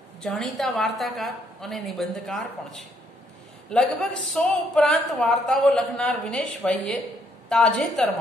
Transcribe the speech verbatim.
જાણીતા વાર્તાકાર અને નિબંધકાર પણ છે. લગભગ સો ઉપરાંત વાર્તાઓ લખનાર વિનેશભાઈએ તાજેતરમાં